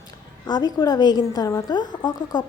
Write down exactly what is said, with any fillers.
అవి కూడా వేగిన తర్వాత ఒక కప్పు